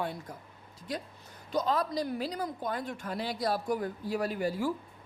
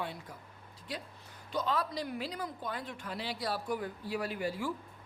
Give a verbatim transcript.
Coin का, ठीक है। तो आपने मिनिमम कॉइन्स उठाने हैं कि आपको ये वाली वैल्यू